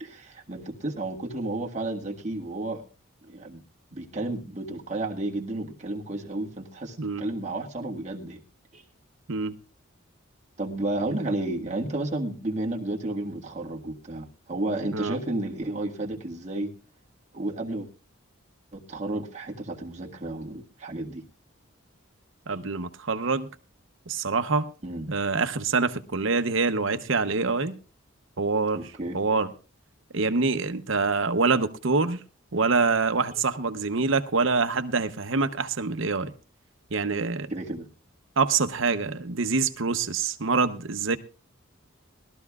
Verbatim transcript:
ما انت بتسمع من كتر ما هو فعلا ذكي، وهو يعني بيتكلم بتلقائية عادية جدا وبيتكلم كويس قوي، فانت تحس انت امم بتتكلم مع واحد صاحبك بجد يعني. امم طب هقول لك على ايه، يعني انت مثلا بما انك دلوقتي راجل متخرج وبتاع، هو انت اه شايف ان الاي اي فادك ازاي وقبل ما تتخرج في الحتة بتاعت المذاكرة والحاجات دي؟ قبل ما اتخرج الصراحة، امم. آه، آخر سنة في الكلية دي هي اللي وعيت فيها على ال إيه آي. حوار اوكي. حوار يا ابني انت، ولا دكتور ولا واحد صاحبك زميلك ولا حد هيفهمك احسن من ال إيه آي. يعني كده كده. ابسط حاجة disease process، مرض ازاي